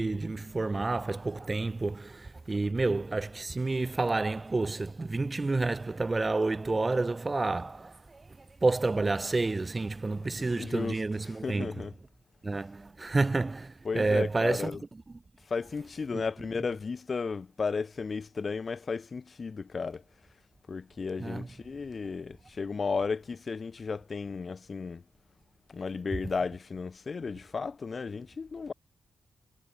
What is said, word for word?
de me formar faz pouco tempo. E, meu, acho que se me falarem, pô, vinte mil reais pra trabalhar oito horas, eu vou falar, ah, posso trabalhar seis, assim, tipo, eu não preciso de tanto dinheiro nesse momento, né? Pois é, É, parece cara. um... Faz sentido, né? À primeira vista parece ser meio estranho, mas faz sentido, cara. Porque a É, gente chega uma hora que se a gente já tem, assim, uma liberdade financeira, de fato, né? A gente não